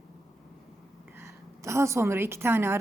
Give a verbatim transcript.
Daha sonra iki tane